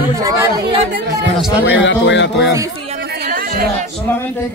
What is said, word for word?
Buenas tardes a todos. Sí, sí, ya lo siento. Solamente